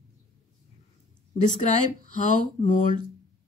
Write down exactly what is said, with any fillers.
Describe how mold